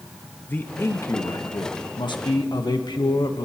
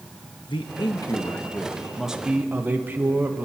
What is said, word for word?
The ink you write with must be of a pure